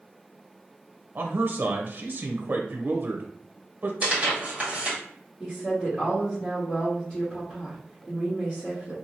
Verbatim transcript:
On her side, she seemed quite bewildered. But he said that all is now well with dear Papa, and we may safely